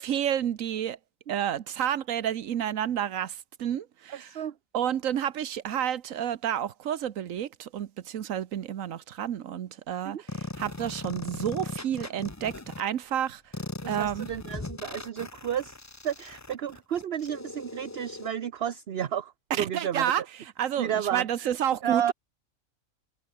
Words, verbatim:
fehlen die äh, Zahnräder, die ineinander rasten. Ach so. Und dann habe ich halt äh, da auch Kurse belegt und beziehungsweise bin immer noch dran und äh, mhm. habe da schon so viel entdeckt. Einfach. Was ähm, hast du denn da so, also so Kurs? Bei Kursen bin ich ein bisschen kritisch, weil die kosten ja auch logischerweise. Ja, also ich meine, das ist auch gut. Ja.